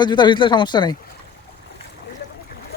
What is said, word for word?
জুতা ভিজলে সমস্যা নেই।